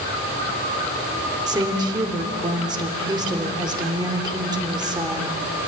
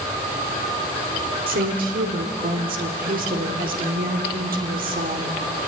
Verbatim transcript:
Saint Hubert once or priesthood has been guaranteed to his side.